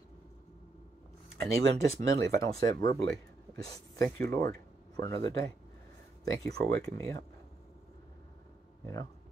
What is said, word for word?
And even just mentally, if I don't say it verbally, just thank you, Lord, for another day. Thank you for waking me up. You know,